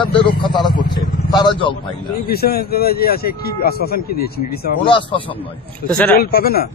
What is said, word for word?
রক্ষা তারা করছে, তারা জল পায় না। এই বিষয়ে দাদা যে আছে কি আশ্বাসন কি দিয়েছেন? কোনো আশ্বাসন নয়, পাবে না।